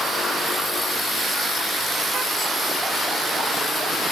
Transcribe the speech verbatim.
(no speech)